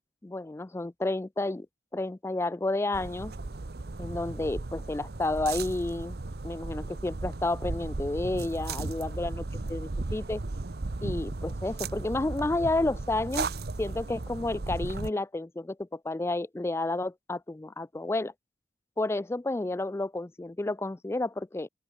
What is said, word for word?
Bueno, son treinta y treinta y algo de años en donde, pues, él ha estado ahí, me imagino que siempre ha estado pendiente de ella, ayudándola en lo que se necesite y, pues, eso, porque más más allá de los años, siento que es como el cariño y la atención que tu papá le ha le ha dado a tu ma a tu abuela. Por eso, pues, ella lo lo consiente y lo considera, porque